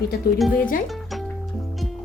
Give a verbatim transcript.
এটা তৈরি হয়ে যায়।